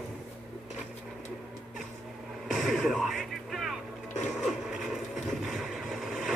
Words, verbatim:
Take it off.